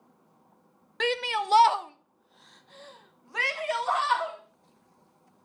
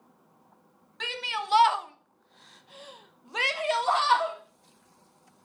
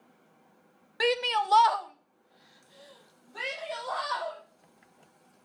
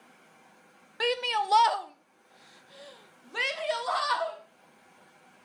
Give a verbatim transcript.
Leave me alone! Leave me alone!